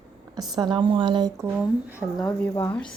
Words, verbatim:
আসসালামু আলাইকুম, hello viewers,